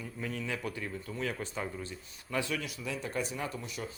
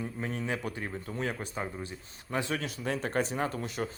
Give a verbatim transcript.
мені не потрібен. Тому якось так, друзі. На сьогоднішній день така ціна, тому що